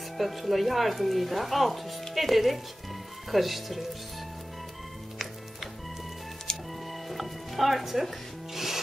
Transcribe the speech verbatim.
spatula yardımıyla alt üst ederek karıştırıyoruz. Artık